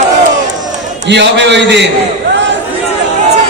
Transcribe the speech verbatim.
কি হবে ওই দিন?